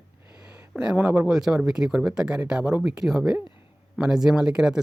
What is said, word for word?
মানে এখন আবার বলছে আবার বিক্রি করবে, তা গাড়িটা আবারও বিক্রি হবে। মানে যে মালিকের হাতে